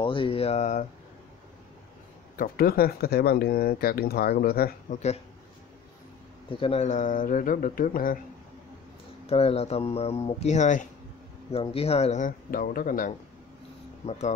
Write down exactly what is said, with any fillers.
thì uh, cọc trước ha, có thể bằng điện, card điện thoại cũng được ha. Ok, thì cái này là rơi rớt được trước nè ha. Cái này là tầm một ký hai, gần ký hai là ha, đầu rất là nặng mà còn